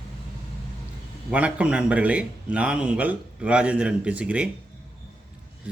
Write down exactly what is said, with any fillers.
வணக்கம் நண்பர்களே, நான் உங்கள் ராஜேந்திரன் பேசுகிறேன்.